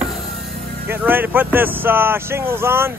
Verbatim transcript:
Getting ready to put this uh, shingles on.